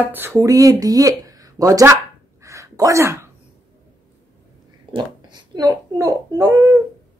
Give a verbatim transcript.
ছড়িয়ে দিয়ে গজা গজা নো নো নো নো